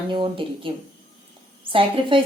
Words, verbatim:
ഞ്ഞുകൊണ്ടിരിക്കും. Sacrifice